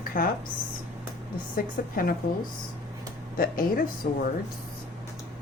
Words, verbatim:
Cups, the Six of Pentacles, the Eight of Swords,